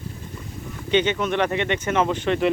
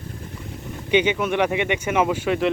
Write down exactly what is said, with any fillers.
কে কে কোন জেলা থেকে দেখছেন অবশ্যই